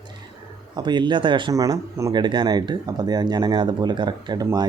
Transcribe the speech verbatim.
അപ്പോൾ ഇല്ലാത്ത കഷ്ണം വേണം നമുക്ക് എടുക്കാനായിട്ട്. അപ്പോൾ അത് ഞാനങ്ങനെ അതുപോലെ കറക്റ്റായിട്ട് മാറ്റി